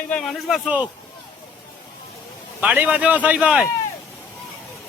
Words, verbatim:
মানুষ বাঁচো বাড়ি বাজে বাসাই ভাই।